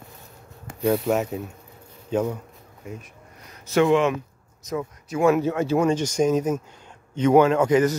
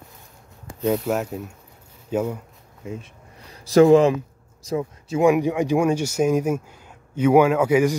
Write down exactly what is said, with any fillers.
red, black, and yellow, beige. So, um, so do you want to do you want to just say anything? You want to? Okay, this is.